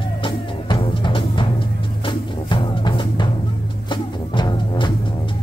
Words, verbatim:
(no speech)